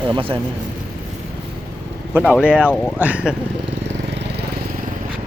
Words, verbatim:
เออมาใส่นี่เพิ่นเอาแล้ว